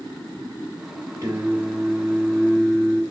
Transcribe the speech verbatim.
(no speech)